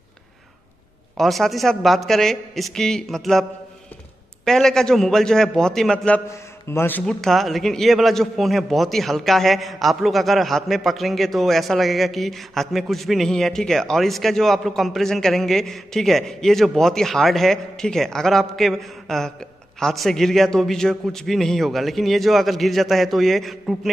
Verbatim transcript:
और साथ ही साथ बात करें इसकी मतलब पहले का जो मोबाइल जो है बहुत ही मतलब मजबूत था, लेकिन ये वाला जो फ़ोन है बहुत ही हल्का है। आप लोग अगर हाथ में पकड़ेंगे तो ऐसा लगेगा कि हाथ में कुछ भी नहीं है, ठीक है। और इसका जो आप लोग कंपैरिजन करेंगे, ठीक है, ये जो बहुत ही हार्ड है, ठीक है। अगर आपके आ, हाथ से गिर गया तो भी जो कुछ भी नहीं होगा, लेकिन ये जो अगर गिर जाता है तो ये टूटने